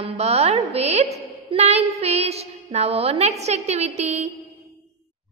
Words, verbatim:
number with nine fish. Now our next activity.